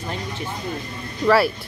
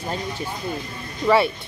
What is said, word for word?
Language is food. Right.